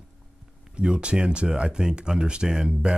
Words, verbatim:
you'll tend to, I think, understand better